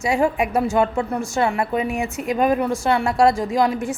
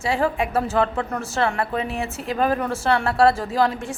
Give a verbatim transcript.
যাই হোক একদম ঝটপট নুডলসটা রান্না করে নিয়েছি। এভাবে নুডলসটা রান্না করা যদিও অনেক বেশি